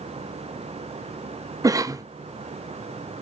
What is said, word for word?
(no speech)